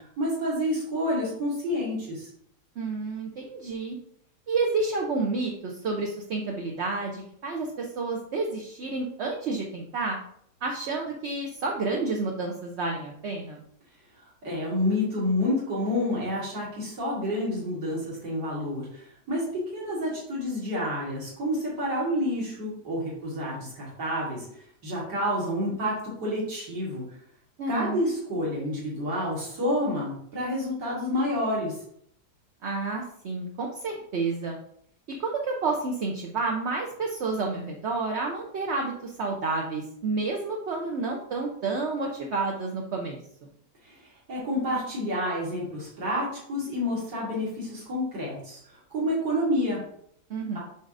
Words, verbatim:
mas fazer escolhas conscientes. Hum, entendi. E existe algum mito sobre sustentabilidade que faz as pessoas desistirem antes de tentar, achando que só grandes mudanças valem a pena? É, um mito muito comum é achar que só grandes mudanças têm valor, mas pequenas atitudes diárias, como separar o lixo ou recusar descartáveis, já causam um impacto coletivo. Cada É. escolha individual soma para resultados maiores. Ah, sim, com certeza. E como que eu posso incentivar mais pessoas ao meu redor a manter hábitos saudáveis, mesmo quando não estão tão motivadas no começo? É compartilhar exemplos práticos e mostrar benefícios concretos, como economia. Uhum.